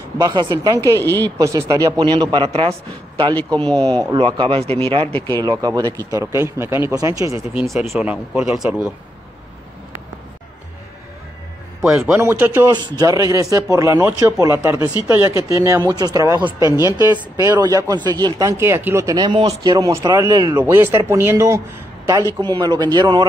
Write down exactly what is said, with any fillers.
Bajas el tanque y pues estaría poniendo para atrás tal y como lo acabas de mirar, de que lo acabo de quitar, ok. Mecánico Sánchez desde Phoenix, Arizona, un cordial saludo. Pues bueno, muchachos, ya regresé por la noche, por la tardecita, ya que tenía muchos trabajos pendientes, pero ya conseguí el tanque, aquí lo tenemos. Quiero mostrarles, lo voy a estar poniendo tal y como me lo vendieron ahora.